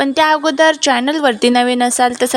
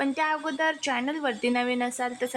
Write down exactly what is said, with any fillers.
पण त्या अगोदर चॅनलवरती नवीन असाल तर